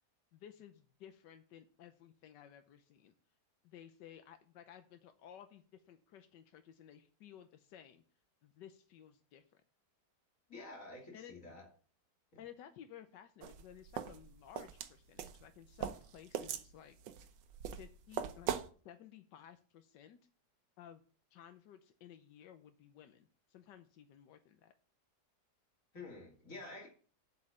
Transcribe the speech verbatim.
This is different than everything I've ever seen. They say, I, like, I've been to all these different Christian churches and they feel the same. This feels different. Yeah, I could And see it that. Yeah. and it's actually very fascinating because it's such a large percentage. Like in some places, it's like fifty, like seventy-five percent of converts in a year would be women. Sometimes it's even more than that. Hmm. Yeah, I